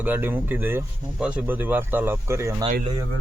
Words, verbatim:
ગાડી મૂકી દઈએ, હું પાછી બધી વાર્તાલાપ કરીએ, નાઈ લઈએ.